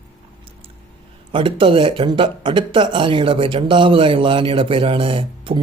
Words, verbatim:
അടുത്തത് രണ്ട് അടുത്ത ആനയുടെ പേര് രണ്ടാമതായുള്ള ആനയുടെ പേരാണ്